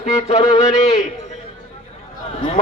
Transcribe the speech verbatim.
चालू झाली।